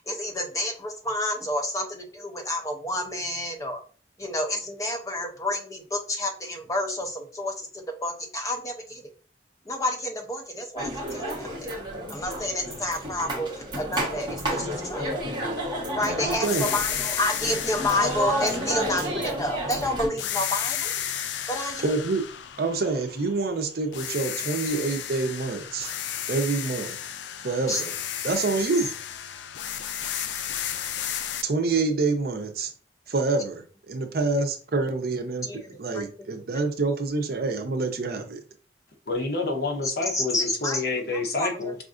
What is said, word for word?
it's either that response or something to do with I'm a woman, or, you know, it's never bring me book, chapter, and verse or some sources to debunk it. I never get it. Nobody can debunk it. That's why I'm telling you. I'm not saying that's a side problem. Enough that it's just true. Right? They ask for Bible. I give them Bible. That's still not good enough. They don't believe no Bible. But I do. I'm saying, if you want to stick with your twenty-eight day months every month forever, that's on you. twenty-eight day months forever. In the past, currently, and then, like, if that's your position, hey, I'm going to let you have it. Well, you know the woman's cycle is a twenty-eight day cycle.